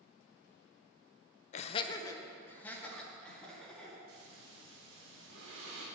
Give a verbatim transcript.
(no speech)